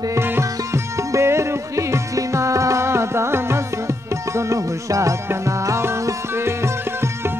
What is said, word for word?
ते बेरुखी चिना दानस दोनों शाकना उसके